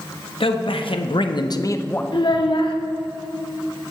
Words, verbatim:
Go back and bring them to me at once.